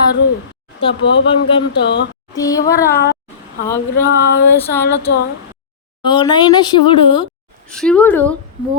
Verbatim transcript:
తపోభంగంతో తీవ్ర ఆగ్రహావేశాలతో లోనైన శివుడు శివుడు